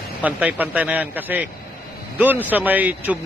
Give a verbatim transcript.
pantay-pantay na yan kasi dun sa may tube